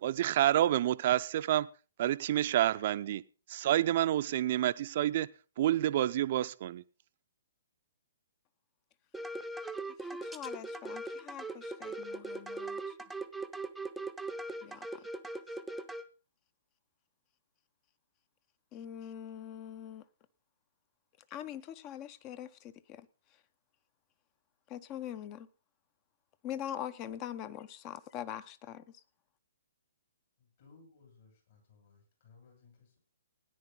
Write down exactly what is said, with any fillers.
بازی خرابه، متاسفم برای تیم شهروندی. ساید من و حسین نعمتی ساید بولد بازی رو باز کنید. امین تو چالش گرفتی دیگه، به تو نمیدم. میدم اوکی میدم به مجتبی. ببخش دارز.